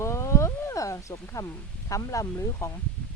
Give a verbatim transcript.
เออสมคำคำลำหรือของ